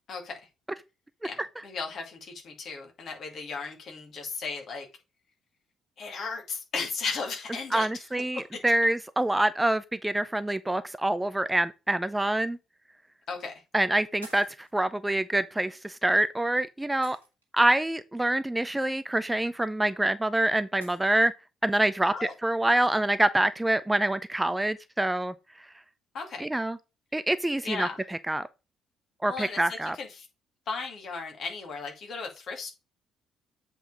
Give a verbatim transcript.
Okay. Yeah, maybe I'll have him teach me too, and that way the yarn can just say, like, "It hurts," instead of "End it." Honestly, there's a lot of beginner-friendly books all over Am Amazon, Okay. and I think that's probably a good place to start, or, you know, I learned initially crocheting from my grandmother and my mother, and then I dropped it Oh, for a while, and then I got back to it when I went to college, so, you okay. know, it it's easy enough Yeah. to pick up or Well, and pick it's back like you up. could f find yarn anywhere, like, you go to a thrift